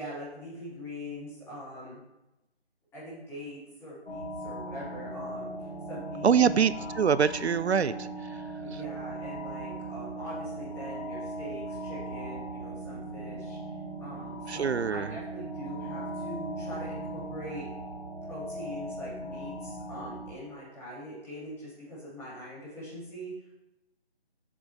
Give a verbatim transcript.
Yeah, like leafy greens, um, I think dates or beets or whatever, um, some Oh, yeah, beans, beets too, I bet you're right. Yeah, and, like, um, obviously then your steaks, chicken, you know, some fish, um, so I Sure. definitely do have to try to incorporate proteins like meats, um, in my diet daily just because of my iron deficiency.